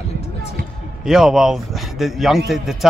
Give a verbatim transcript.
Yeah, well, the young, the, the tough